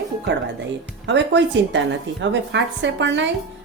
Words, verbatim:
ઉકળવા દઈએ. હવે કોઈ ચિંતા નથી, હવે ફાટશે પણ નહીં